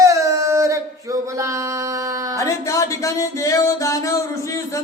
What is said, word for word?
शुभला. आणि त्या ठिकाणी देव दानव ऋषी